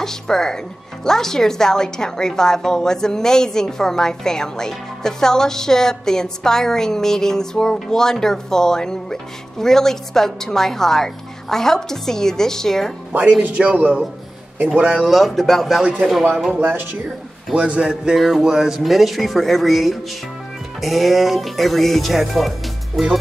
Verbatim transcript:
Ashburn. Last year's Valley Tent Revival was amazing for my family. The fellowship, the inspiring meetings were wonderful and really spoke to my heart. I hope to see you this year. My name is Joe Lowe, and what I loved about Valley Tent Revival last year was that there was ministry for every age, and every age had fun. We hope